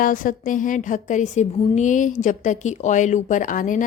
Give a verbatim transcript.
डाल सकते हैं। ढककर इसे भूनिए जब तक कि ऑयल ऊपर आने ना